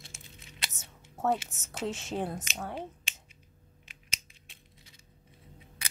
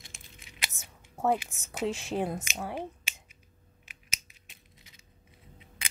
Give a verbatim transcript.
It's quite squishy inside.